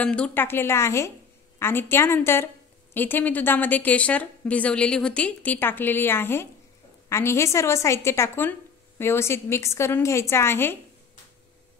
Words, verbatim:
दूध टाकलेलं आहे आणि त्यानंतर इथे मी दुधामध्ये केशर भिजवलेली होती ती टाकलेली आहे आणि हे सर्व साहित्य टाकून व्यवस्थित मिक्स करून घ्यायचं आहे।